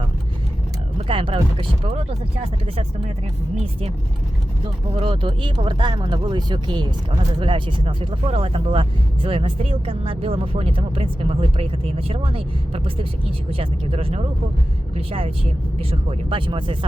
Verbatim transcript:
Вмикаємо правий покажчик повороту завчасно, п'ятдесят сто метрів в місті до повороту, і повертаємо на вулицю Київська. Вона дозволяючий сигнал світлофору, але там була зелена стрілка на білому фоні, тому в принципі могли проїхати і на червоний, пропустивши інших учасників дорожнього руху, включаючи пішоходів. Бачимо, це